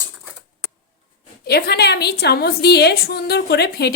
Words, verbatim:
এখানে আমি চামচ দিয়ে সুন্দর করে ফেটে